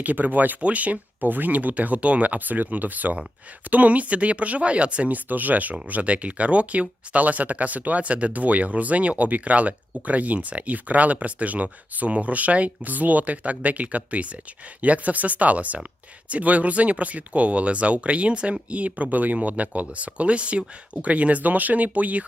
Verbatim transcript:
які перебувають в Польщі, повинні бути готовими абсолютно до всього. В тому місці, де я проживаю, а це місто Жешув, вже декілька років, сталася така ситуація, де двоє грузинів обікрали українця і вкрали престижну суму грошей в злотих, так, декілька тисяч. Як це все сталося? Ці двоє грузинів прослідковували за українцем і пробили йому одне колесо. Коли сів українець до машини і поїхав,